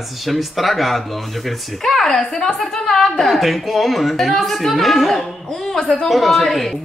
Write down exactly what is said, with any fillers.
Você tinha me estragado lá onde eu cresci. Cara, você não acertou nada. Não tem como, né? Você não acertou nada. Um, acertou um mole.